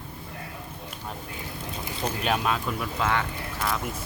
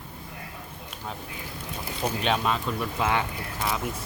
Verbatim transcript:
ครับชมแล้วมาคนบนฟ้าลูกค้าเพิ่ง